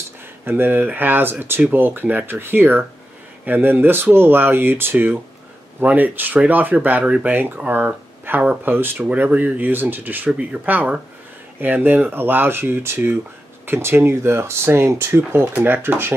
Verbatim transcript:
and then it has a two pole connector here, and then this will allow you to run it straight off your battery bank or power post or whatever you're using to distribute your power, and then allows you to continue the same two pole connector chain